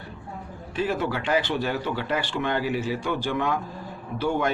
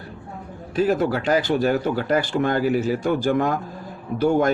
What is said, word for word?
ठीक है। तो घटा एक्स हो जाएगा, तो घटा एक्स को मैं आगे लिख लेता हूँ, जमा दो वाई